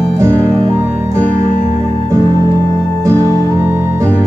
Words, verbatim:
(no speech)